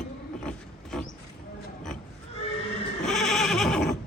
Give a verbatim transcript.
(no speech)